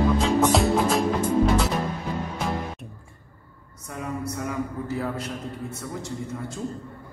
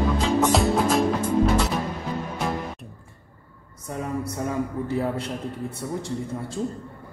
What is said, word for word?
ሰላም ሰላም ውድ የሀበሻ ቴክ ቤተሰቦች እንዴት ናችሁ?